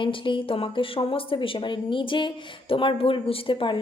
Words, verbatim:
মেন্টলি তোমাকে সমস্ত বিষয় মানে নিজে তোমার ভুল বুঝতে পারলে